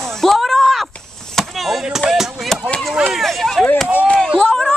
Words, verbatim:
Blow it off! Hold your weight. Hold your weight. Blow it off!